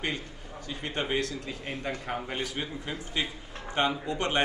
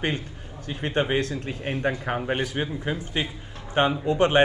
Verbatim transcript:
Bild sich wieder wesentlich ändern kann, weil es würden künftig dann Oberleitungen